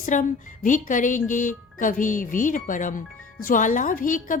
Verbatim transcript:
श्रम भी करेंगे कभी वीर परम, ज्वाला भी कभी